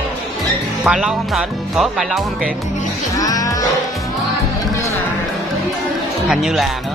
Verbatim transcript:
Bài lâu không Thịnh? Ủa bài lâu không Kiệt? Hình như là nữa.